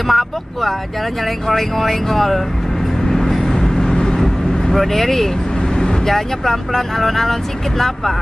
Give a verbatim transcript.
Mabok gua, jalan-jalan koleng-koleng-kol. Bro Derry, jalannya pelan-pelan, alon-alon sikit napa?